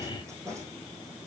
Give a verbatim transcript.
(no speech)